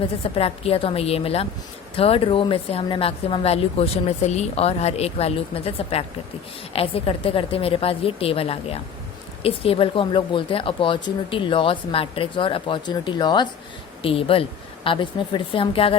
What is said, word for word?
वैसे सब्ट्रैक्ट किया तो हमें ये मिला। थर्ड रो में से हमने मैक्सिमम वैल्यू क्वेश्चन में से ली और हर एक वैल्यू उसमें से सब्ट्रैक्ट कर दी। ऐसे करते करते मेरे पास ये टेबल आ गया। इस टेबल को हम लोग बोलते हैं अपॉर्चुनिटी लॉस मैट्रिक्स और अपॉर्चुनिटी लॉस टेबल। अब इसमें फिर से हम क्या कर